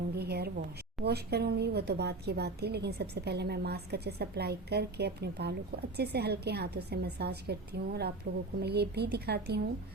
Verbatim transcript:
hair wash wash करूंगी वो तो बात की बात थी, लेकिन सबसे पहले मैं मास्क अच्छे से अप्लाई करके अपने बालों को अच्छे से हल्के हाथों से मसाज करती हूँ और आप लोगों को मैं ये भी दिखाती हूँ